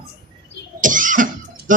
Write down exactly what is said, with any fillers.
(no speech)